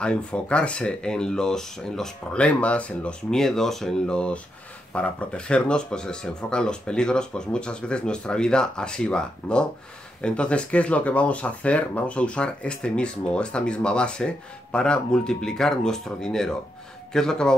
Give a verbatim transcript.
a enfocarse en los, en los problemas, en los miedos, en los... para protegernos, pues se enfocan los peligros, pues muchas veces nuestra vida así va, ¿no? Entonces, ¿qué es lo que vamos a hacer? Vamos a usar este mismo, esta misma base para multiplicar nuestro dinero. ¿Qué es lo que vamos